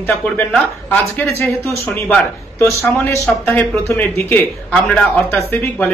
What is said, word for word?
চিন্তা করবেন না। আজকের যেহেতু শনিবার, তো সামনের সপ্তাহে প্রথমের দিকে আপনারা অর্থাৎ সিভিক